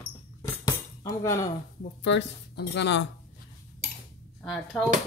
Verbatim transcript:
I'm gonna, well first I'm gonna, I told